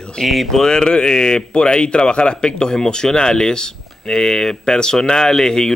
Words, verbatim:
Y poder eh, por ahí trabajar aspectos emocionales, eh, personales y